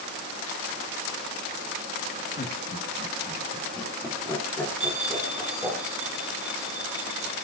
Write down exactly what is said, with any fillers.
(no speech)